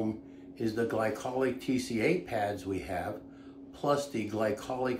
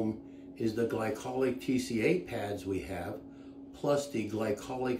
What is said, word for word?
is the glycolic T C A pads we have, plus the glycolic